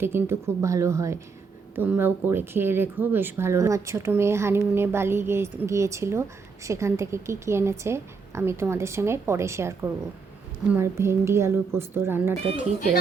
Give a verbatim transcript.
দেখতে কিন্তু খুব ভালো হয়, তোমরাও করে খেয়ে দেখো, বেশ ভালো। আমার ছোটো মেয়ে হানিমুনে বালি গিয়েছিল, সেখান থেকে কি কি এনেছে আমি তোমাদের সঙ্গে পরে শেয়ার করব। আমার ভেন্ডি আলুর পোস্ত রান্নাটা ঠিক